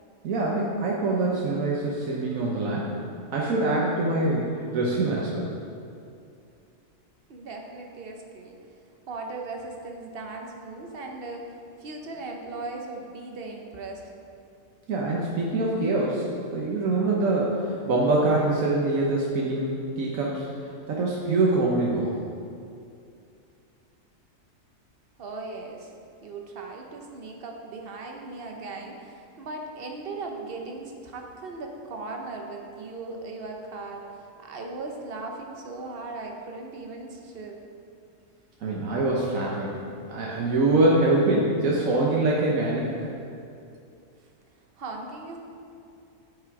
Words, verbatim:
Yeah, I, I call that sunrises sitting on the land. I should add it to my resume as well. Definitely a skill. Water resistance dance moves, and uh, future employees would be the impressed. Yeah, and speaking of chaos, uh, you remember the bomba car incident near the spinning teacups? That was pure comedy, bro. Oh, yes, you tried to sneak up behind me again, but ended up getting stuck in the corner with you, your car. I was laughing so hard I couldn't even strip. I mean, I was trapped, and you were helping, just honking like a maniac. Honking